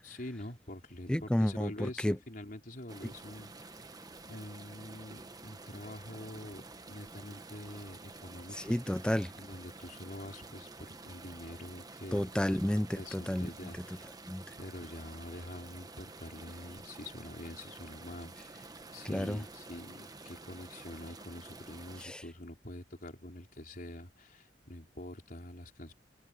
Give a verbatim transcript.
Sí, ¿no? Porque, Sí, porque se como vuelve eso, porque, finalmente se vuelve es un, eh, un trabajo netamente económico, sí, total, en donde tú solo vas pues por el dinero que, que totalmente, solamente sientes ya, totalmente, totalmente. pero ya deja de uno importarle si suena bien, si suena mal, Claro, si, si, qué conexión hay con los otros músicos, uno puede tocar con el que sea, no importa las canciones.